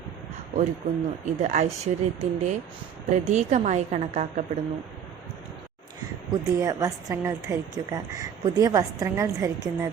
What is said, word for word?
ഒരുക്കുന്നു. ഇത് ഐശ്വര്യത്തിൻ്റെ പ്രതീകമായി കണക്കാക്കപ്പെടുന്നു. പുതിയ വസ്ത്രങ്ങൾ ധരിക്കുക. പുതിയ വസ്ത്രങ്ങൾ ധരിക്കുന്നത്